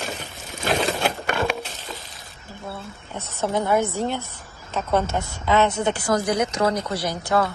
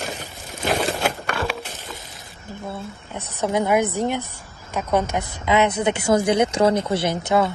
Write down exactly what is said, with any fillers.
Essas são menorzinhas. Tá quanto essa? Ah, essas daqui são os de eletrônico, gente, ó.